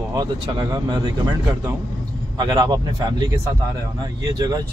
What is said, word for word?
बहुत अच्छा लगा। मैं रिकमेंड करता हूँ अगर आप अपने फैमिली के साथ आ रहे हो ना, ये जगह